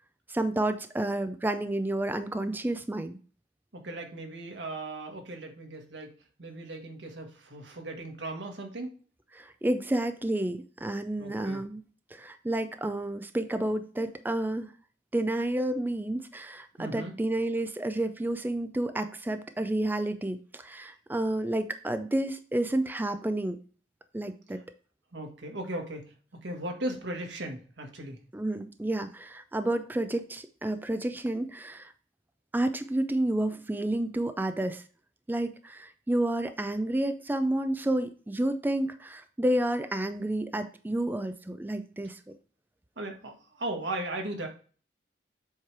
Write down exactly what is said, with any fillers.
some thoughts uh, running in your unconscious mind. Okay, like maybe, uh, okay, let me guess, like maybe like in case of f- forgetting trauma or something. Exactly. And Okay. um, like uh, speak about that uh, denial means uh, that Mm-hmm. denial is refusing to accept a reality. Uh, like uh, this isn't happening like that. Okay, okay, okay, okay. What is projection actually? Mm, yeah, about project uh, projection, attributing your feeling to others. Like you are angry at someone, so you think they are angry at you also, like this way. I mean, oh, oh, I, I do that.